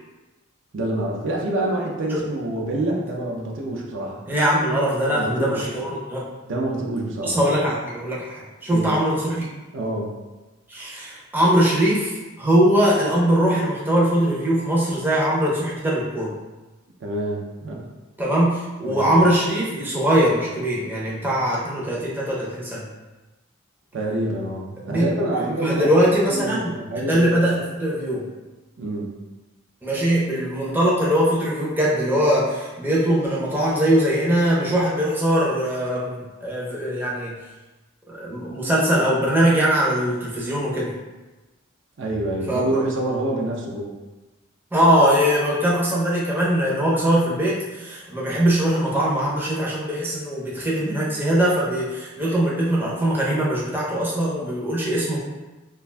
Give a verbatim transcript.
ده اللي انا اعرفه. لا، في بقى واحد تاني اسمه بيلا، ده ما ما بطيقوش بصراحه. ايه يا عم القرف ده، لا ده مش ده ما بطيقوش بصراحه. بص هقول لك على حاجه، هقول لك على حاجه، شفت ايه؟ عمرو نصوحي؟ اه. عمرو شريف هو الاب الروحي لمحتوى الفود ريفيو في مصر، زي عمرو نصوحي كده للكوره. تمام. تمام. تمام. وعمرو شريف صغير مش كبير، يعني بتاع اتنين وتلاتين تلاتة وتلاتين سنه تقريبا. اه بي- تقريبا على فكره سمعت دلوقتي عنه مثلا ده حاجه اللي كده. بدأ الفود ريفيو. امم. ماشي بالمنطلق اللي هو فود ريفيو بجد، اللي هو بيطلب من المطاعم زيه زينا، مش واحد بيروح يصور آم، آه، ف- يعني مسلسل او برنامج يعني على التلفزيون وكده. ايوه ايوه، ف هو بيروح يصور هو بنفسه جوه. اه إيه، كان اصلا بادئ كمان ان هو بيصور في البيت، ما بيحبش يروح المطاعم مع عمرو شريف عشان بيحس انه بيتخدم هناك زياده، فبيطلب من البيت من ارقام غريبه مش بتاعته اصلا، وما بيقولش اسمه.